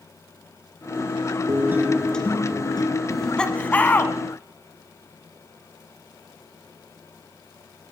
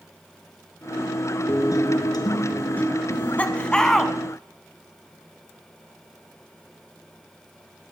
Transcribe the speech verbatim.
Ow!